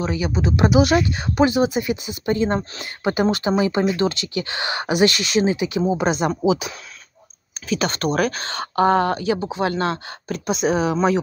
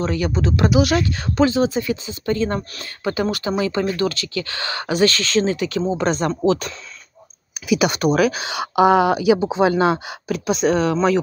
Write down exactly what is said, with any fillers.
Я буду продолжать пользоваться фитоспорином, потому что мои помидорчики защищены таким образом от фитофторы. А я буквально предпос... мое